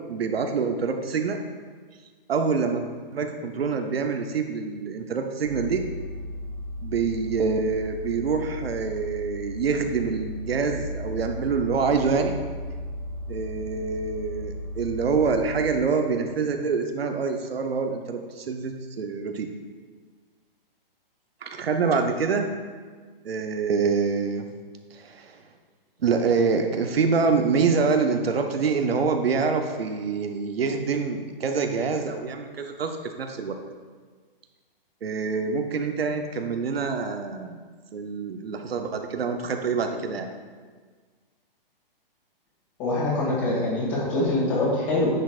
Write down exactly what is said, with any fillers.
بيبعت له انتربت سيجنال. اول لما المايكرو كنترولر بيعمل ريسيف للانتربت سيجنال دي بي بيروح يخدم الجهاز او يعمل له اللي هو عايزه، يعني اللي هو الحاجه اللي هو بينفذها اللي اسمها الاي اس ار اللي هو الانتربت سيرفيس روتين. خدنا بعد كده لا في بقى ميزه بقى للانتربت دي ان هو بيعرف يخدم كذا جهاز او يعمل كذا تاسك في نفس الوقت. ممكن انت تكمل لنا في اللي حصل بعد كده وانتوا خدتوا ايه بعد كده؟ يعني هو احنا كنا يعني انت كنت قلت الانتربت حلو